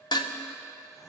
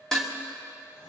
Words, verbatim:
(no speech)